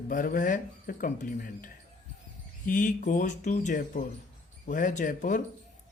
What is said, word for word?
Verb है या complement है। ही गोज टू जयपुर, वह जयपुर